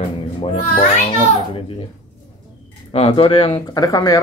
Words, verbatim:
Banyak banget nih kelincinya. Nah, tuh ada yang ada kamera.